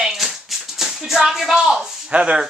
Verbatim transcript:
to drop your balls. Heather.